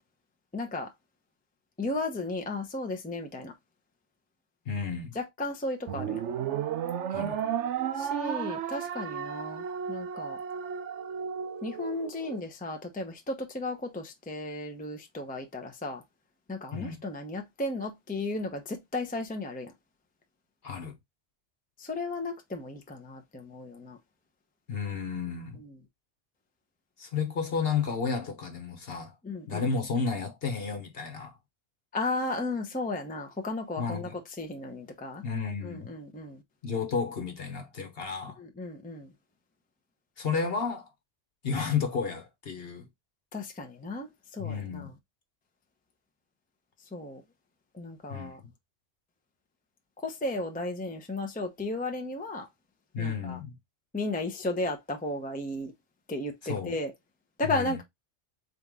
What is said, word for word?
なんか言わずに、あ、そうですねみたいな、うん、若干そういうとこあるやん。し、確かにな、なんか日本人でさ、例えば人と違うことしてる人がいたらさ、なんかあの人何やってんのっていうのが絶対最初にあるやん。ある。それはなくてもいいかなって思うよな。うーん。うん。それこそなんか親とかでもさ、うんう誰ん。もそんなんやってへんよみたいな。ああ、うん、そうやな。他の子はこんなこまとしいひんのにとか。あ、ううんうんん、うん。常套句みたいになってるから、うんうんうん。それは言わんとこうやっていう。確かにな。うそうやん。な。そう。なんうか、ん。個性を大事にしましょうっていう割には、うなんか、ん。みんな一緒であった方がいいって言ってそて、だう。うからなんかん。